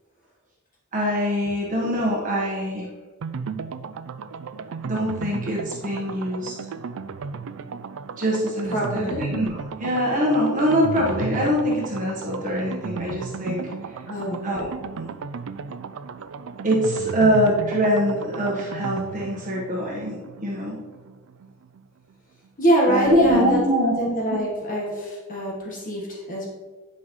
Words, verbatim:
I don't know. I don't think it's being used just as an aesthetic. I Probably. don't know. Yeah, I don't know. No, not probably. I don't think it's an insult or anything. I just think Oh, okay. um, it's a trend of how things are going, you know? Yeah, right. Yeah, that's something that I've I've uh, perceived as